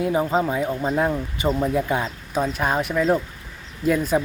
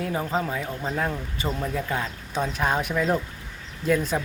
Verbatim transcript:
นี่น้องผ้าไหมออกมานั่งชมบรรยากาศตอนเช้าใช่ไหมลูกเย็นสบาย